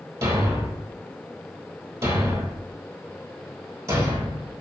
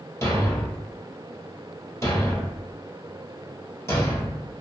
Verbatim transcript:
(no speech)